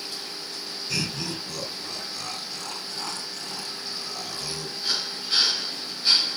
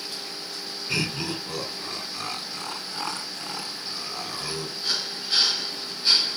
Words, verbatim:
(no speech)